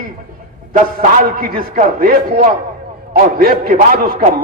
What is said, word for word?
दस साल की जिसका रेप हुआ और रेप के बाद उसका